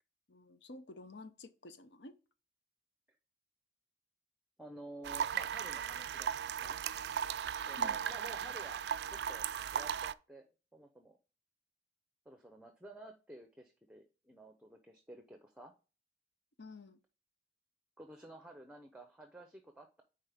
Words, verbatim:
うん、すごくロマンチックじゃない？あのー、まあ春の話だしね。でも、まあもう春はちょっと終わっちゃって、そもそもそろそろ夏だなっていう景色で今お届けしてるけどさ、うん、今年の春何か春らしいことあった？